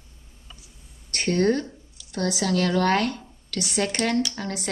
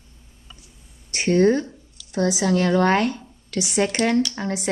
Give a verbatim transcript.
two, first on your right, the second on the